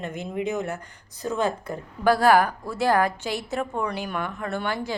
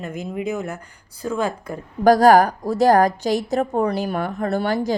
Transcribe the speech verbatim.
नवीन व्हिडिओला सुरुवात कर। बघा, उद्या चैत्र पौर्णिमा हनुमान